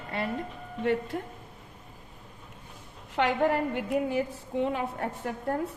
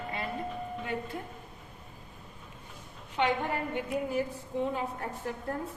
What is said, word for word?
and with fiber and within its cone of acceptance